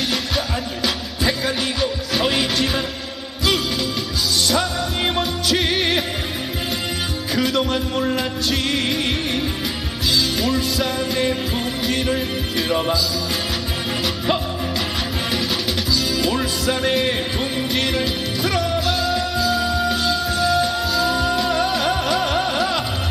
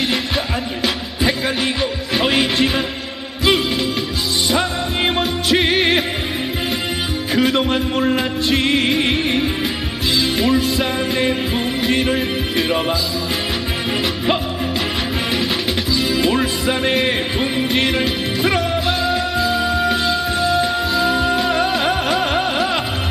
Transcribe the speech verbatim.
앉을까 앉을까 헷갈리고 서있지만 그 사랑이 뭔지 그동안 몰랐지. 울산의 풍비를 들어봐. 허! 울산의 풍비를 들어봐.